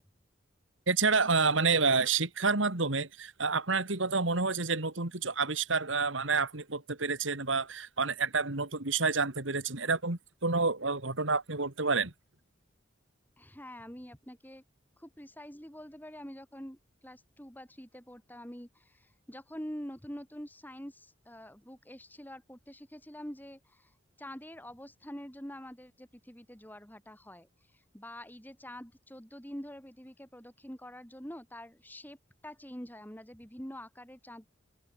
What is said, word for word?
এছাড়া আহ, মানে আহ, শিক্ষার মাধ্যমে আহ, আপনার কি কথা মনে হয়েছে যে নতুন কিছু আবিষ্কার আহ, মানে আপনি করতে পেরেছেন, বা মানে একটা নতুন বিষয় জানতে পেরেছেন, এরকম কোনো আহ, ঘটনা আপনি বলতে পারেন? হ্যাঁ, আমি আপনাকে খুব প্রিসাইজলি বলতে পারি, আমি যখন ক্লাস টু বা থ্রিতে পড়তাম, আমি যখন নতুন নতুন সায়েন্স বুক এসছিল আর পড়তে শিখেছিলাম যে চাঁদের অবস্থানের জন্য আমাদের যে পৃথিবীতে জোয়ার ভাটা হয়, বা এই যে চাঁদ চোদ্দ দিন ধরে পৃথিবীকে প্রদক্ষিণ করার জন্য তার শেপটা চেঞ্জ হয়, আমরা যে বিভিন্ন আকারের চাঁদ